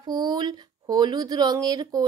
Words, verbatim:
ফুল, হলুদ রঙের